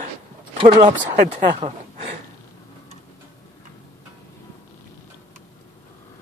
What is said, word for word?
Put it upside down.